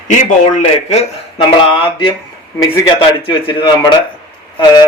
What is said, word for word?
ഈ ബൗളിലേക്ക് നമ്മൾ ആദ്യം മിക്സിക്കകത്ത് അടിച്ചു വെച്ചിരുന്ന നമ്മുടെ